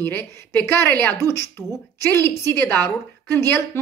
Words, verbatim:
pe care le aduci tu, cel lipsit de daruri, când el nu